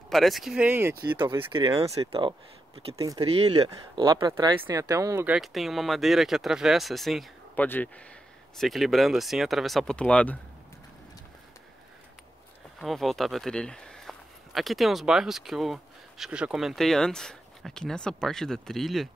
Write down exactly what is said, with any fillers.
Parece que vem aqui, talvez criança e tal, porque tem trilha. Lá pra trás tem até um lugar que tem uma madeira que atravessa, assim, pode se equilibrando assim e atravessar pro outro lado. Vamos voltar pra trilha. Aqui tem uns bairros que eu acho que eu já comentei antes. Aqui nessa parte da trilha